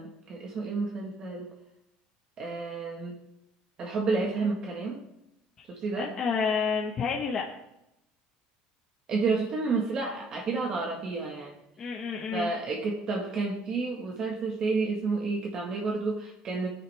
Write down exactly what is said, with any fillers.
كان اسمه ايه المسلسل؟ آم، الحب لا يفهم الكلام. شفتي ده؟ آه متهيألي لا. انت لو شفتي الممثلة اكيد هتعرفيها يعني. م -م -م. فكنت طب كان في مسلسل تاني اسمه ايه كنت عاملاه برضو، كانت